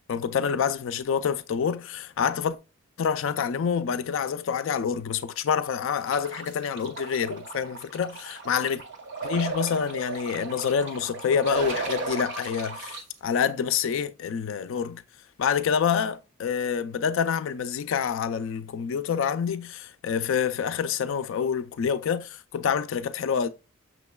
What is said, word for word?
انا كنت انا اللي بعزف نشيد وطني في الطابور. قعدت فتره عشان اتعلمه، وبعد كده عزفته عادي على الاورج، بس ما كنتش بعرف أع- اعزف حاجه تانية على الاورج غيره، فاهم الفكره. ما علمتنيش مثلا يعني النظريه الموسيقيه بقى والحاجات دي، لا هي على قد بس ايه ال- الاورج. بعد كده بقى آه، بدات انا اعمل مزيكا على الكمبيوتر عندي، آه، في في اخر الثانوي وفي اول الكليه وكده. كنت عامل تراكات حلوه